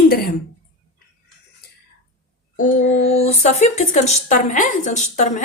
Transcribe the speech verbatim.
درهم. وصافي بقيت كنشطر معاه تنشطر معاه